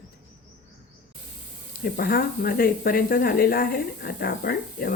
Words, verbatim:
हे पहा, माझं इथपर्यंत झालेलं आहे. आता आपण